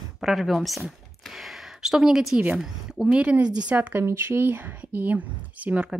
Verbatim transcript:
прорвемся. Что в негативе? Умеренность, десятка мечей и семерка